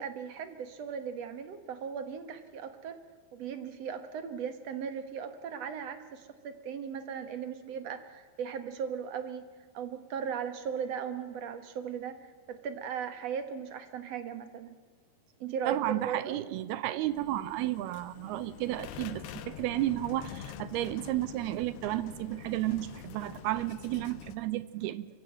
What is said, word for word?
فبيحب الشغل اللي بيعمله فهو بينجح فيه اكتر وبيدي فيه اكتر وبيستمر فيه اكتر، على عكس الشخص التاني مثلا اللي مش بيبقى بيحب شغله قوي او مضطر على الشغل ده او مجبر على الشغل ده، فبتبقى حياته مش احسن حاجة مثلا. انتي رأيك طبعا كده ده برضو؟ حقيقي، ده حقيقي طبعا، ايوه انا رايي كده اكيد. بس الفكره يعني ان هو هتلاقي الانسان مثلا يقول لك طب انا هسيب الحاجه اللي انا مش بحبها، طب على ما تيجي اللي انا بحبها دي هتيجي امتى؟